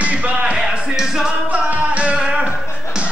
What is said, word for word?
My ass is on fire.